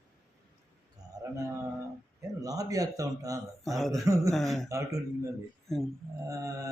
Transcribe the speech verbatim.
ಕಾರಣ ಏನು ಲಾಬಿ ಆಗ್ತಾ ಉಂಟಾ ಕಾರ್ಟೂನಿನಲ್ಲಿ